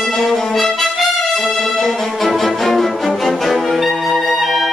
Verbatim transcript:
(no speech)